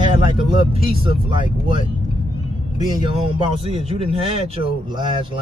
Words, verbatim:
had like a little piece of like what being your own boss is. You didn't have your last